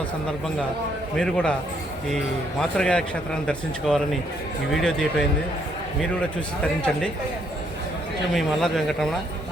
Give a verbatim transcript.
సందర్భంగా మీరు కూడా ఈ మాతృగా క్షేత్రాన్ని దర్శించుకోవాలని ఈ వీడియో తీయటమైంది. మీరు కూడా చూసి తరించండి. మీ మల్లాది వెంకటరమణ.